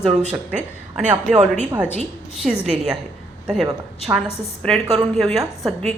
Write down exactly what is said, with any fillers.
जळू शकते आणि आपली ऑलरेडी भाजी शिजलेली आहे. तर हे बघा छान असं स्प्रेड करून घेऊया सगळी